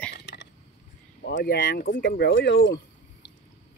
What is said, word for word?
Bò vàng cũng trăm rưỡi luôn.